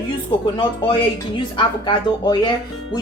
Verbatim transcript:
Use coconut oil, you can use avocado oil, which